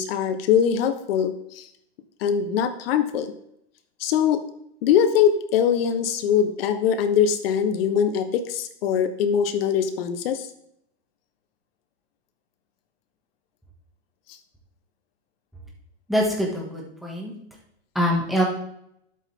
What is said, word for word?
are truly helpful and not harmful. So, do you think aliens would ever understand human ethics or emotional responses? That's good, a good point. Um,